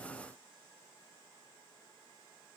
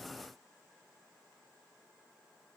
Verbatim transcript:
(no speech)